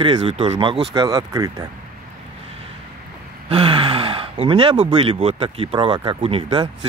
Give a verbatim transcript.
трезвый тоже, могу сказать открыто. У меня бы были бы вот такие права, как у них, да?